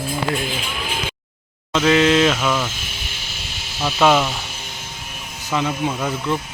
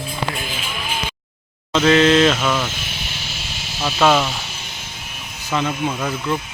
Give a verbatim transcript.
मध्ये हा आता सानप महाराज ग्रुप